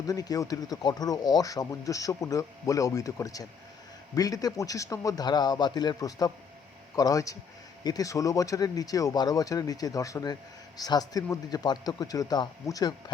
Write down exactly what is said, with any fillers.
সংশোধনীকে অতিরিক্ত কঠোর ও অসামঞ্জস্যপূর্ণ বলে অভিহিত করেছেন। বিলটিতে পঁচিশ নম্বর ধারা বাতিলের প্রস্তাব করা হয়েছে। এতে ষোলো বছরের নিচে ও বারো বছরের নিচে ধর্ষণের শাস্তির মধ্যে যে পার্থক্য ছিল তা মুছে